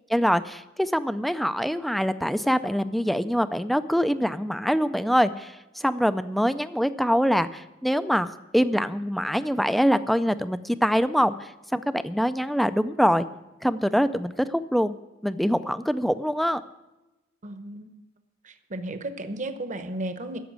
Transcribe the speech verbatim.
Trả lời, cái xong mình mới hỏi hoài là "Tại sao bạn làm như vậy?" Nhưng mà bạn đó cứ im lặng mãi luôn bạn ơi. Xong rồi mình mới nhắn một cái câu á là "Nếu mà im lặng mãi như vậy á là coi như là tụi mình chia tay, đúng hông?" Xong cái bạn đó nhắn là "Đúng rồi." Xong từ đó là tụi mình kết thúc luôn, mình bị hụt hẫng kinh khủng luôn á. Ừm, mình hiểu cái cảm giác của bạn nè, có nghĩa